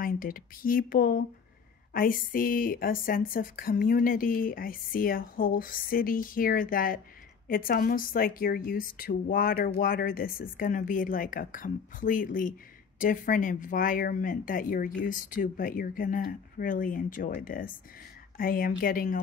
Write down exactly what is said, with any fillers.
minded people. I see a sense of community. I see a whole city here that it's almost like you're used to water. Water, this is going to be like a completely different environment that you're used to, but you're going to really enjoy this. I am getting a